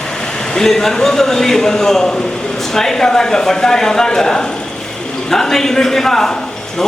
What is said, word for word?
ಇಲ್ಲಿ ನರಗುಂದದಲ್ಲಿ ಒಂದು ಸ್ಟ್ರೈಕ್ ಆದಾಗ, ಬಡ್ಡಾಯ ಆದಾಗ ನನ್ನ ಯೂನಿಟಿನ